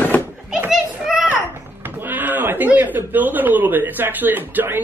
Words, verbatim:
It's a truck! Wow, I think we have to build it a little bit. It's actually a dinosaur.